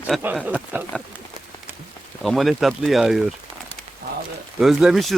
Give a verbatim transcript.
Ama ne tatlı yağıyor. Abi. Özlemişiz.